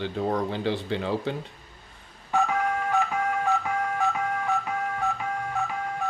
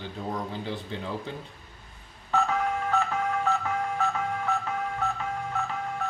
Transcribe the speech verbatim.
The door or window's been opened.